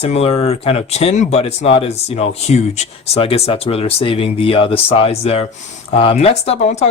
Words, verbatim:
similar kind of chin, but it's not as, you know, huge. So I guess that's where they're saving the uh, the size there. Um, next up, I want to talk